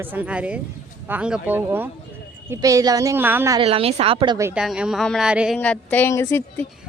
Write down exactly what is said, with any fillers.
சொன்னார். வாங்க போவோம். இப்போ இதில் வந்து எங்கள் மாமனார் எல்லாமே சாப்பிட போயிட்டாங்க. மாமனார், எங்கள் அத்தை, எங்கள் சித்தி